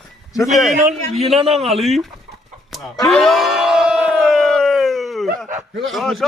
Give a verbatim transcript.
真的，你那那哪里？哎呦！